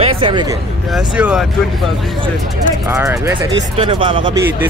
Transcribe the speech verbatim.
Where's everything? Yeah, I see you at twenty-five. Alright, where's this twenty-five? I'm going to be this.